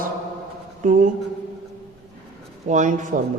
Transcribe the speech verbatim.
two point formula.